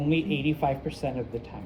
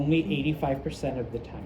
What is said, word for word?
only eighty-five percent of the time.